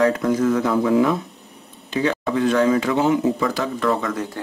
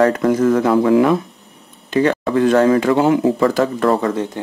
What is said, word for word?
Light pencil से काम करना। ठीक है, अब इस डायमीटर को हम ऊपर तक ड्रॉ कर देते हैं।